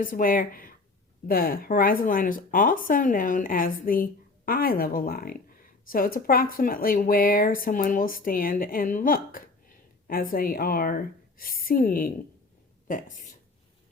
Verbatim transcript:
is where the horizon line is also known as the eye level line. So it's approximately where someone will stand and look as they are seeing this.